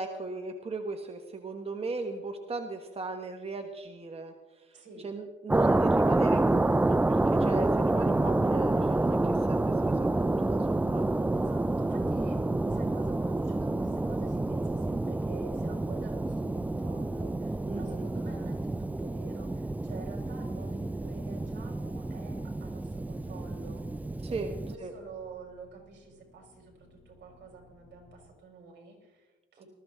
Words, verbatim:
Ecco, è pure questo che secondo me l'importante sta nel reagire, cioè Sì. n non nel rimanere muto, perché cioè se rimani immobile, cioè non è che serve se sei tutto da sola. Esatto, infatti sai cosa, quando succedono queste cose si pensa sempre che sia una collegato a questo filtro, però Mh-mh. secondo me non è del tutto vero, cioè in realtà il modo in cui noi reagiamo è a, a nostro controllo e Sì, questo sì. lo, lo capisci se passi soprattutto qualcosa come abbiamo passato noi, che